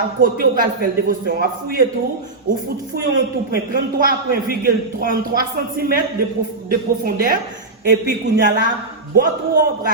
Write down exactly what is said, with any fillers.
En côté, on va faire dévotion. On va fouiller tout, on fouille tout près trente-trois virgule trente-trois centimètres de, prof, de profondeur. Et puis, qu'on y a là, bon trop.